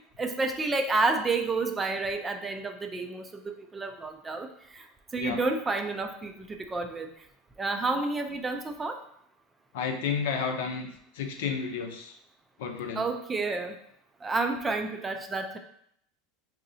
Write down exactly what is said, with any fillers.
especially like as day goes by, right? At the end of the day, most of the people have logged out, so you Yeah. don't find enough people to record with. Uh, how many have you done so far? I think I have done sixteen videos for today. Okay, I'm trying to touch that